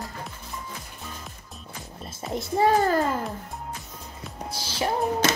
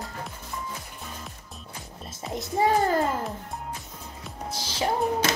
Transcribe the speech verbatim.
Oh, alas sais na. Show!